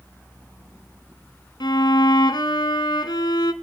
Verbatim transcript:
(no speech)